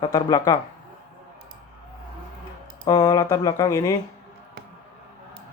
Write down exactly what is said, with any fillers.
latar belakang. Uh, latar belakang ini